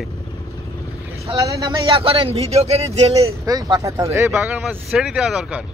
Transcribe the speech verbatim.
শালাদের নামে ইয়া করেন ভিডিও করে জেলে পাঠাতে হবে। এই বাগান মাছ ছেড়ে দেওয়া দরকার।